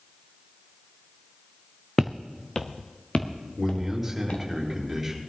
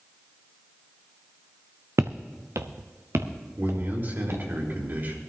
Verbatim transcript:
When the unsanitary conditions